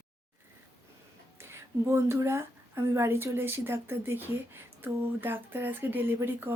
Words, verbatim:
বন্ধুরা, আমি বাড়ি চলে এসেছি ডাক্তার দেখিয়ে। তো ডাক্তার আজকে ডেলিভারি